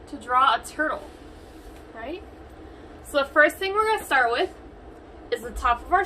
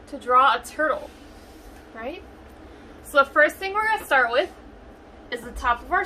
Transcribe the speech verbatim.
to draw a turtle, right? So the first thing we're going to start with is the top of our